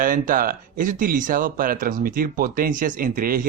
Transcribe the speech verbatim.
La dentada es utilizado para transmitir potencias entre ejes